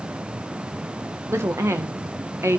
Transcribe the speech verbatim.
Little Ann, age